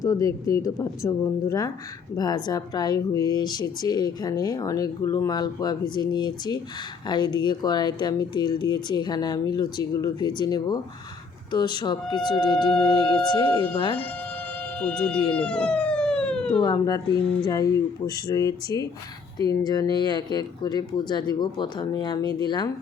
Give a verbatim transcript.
তো দেখতেই তো পাচ্ছ বন্ধুরা, ভাজা প্রায় হয়ে এসেছে। এখানে অনেকগুলো মালপোয়া ভেজে নিয়েছি, আর এদিকে কড়াইতে আমি তেল দিয়েছি। এখানে আমি লুচিগুলো ভেজে নেব। তো সব কিছু রেডি হয়ে গেছে, এবার পুজো দিয়ে নেব। তো আমরা তিন যাই উপোস রয়েছি, তিনজনেই এক এক করে পূজা দিব। প্রথমে আমি দিলাম